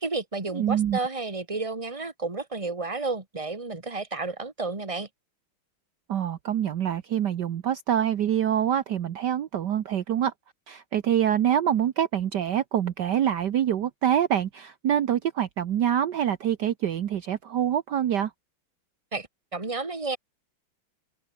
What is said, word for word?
Cái việc mà dùng Ừm. poster hay là video ngắn á, cũng rất là hiệu quả luôn để mình có thể tạo được ấn tượng nè bạn. Ờ, công nhận là khi mà dùng poster hay video á, thì mình thấy ấn tượng hơn thiệt luôn á. Vậy thì, ờ, nếu mà muốn các bạn trẻ cùng kể lại ví dụ quốc tế bạn, nên tổ chức hoạt động nhóm hay là thi kể chuyện thì sẽ thu hút hơn vậy? Hoạt động nhóm đó nha.